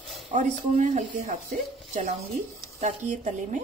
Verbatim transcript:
और इसको मैं हल्के हाथ से चलाऊंगी ताकि ये तले में